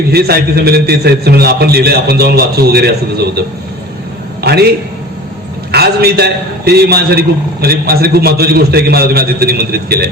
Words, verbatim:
हे साहित्य संमेलन ते साहित्य संमेलन आपण लिहिलंय, आपण जाऊन वाचू वगैरे असं तसं होतं. आणि आज मिळत आहे हे माझ्यासाठी खूप म्हणजे माझ्यासाठी खूप महत्वाची गोष्ट आहे की मला तुम्ही आज इथं निमंत्रित केलंय.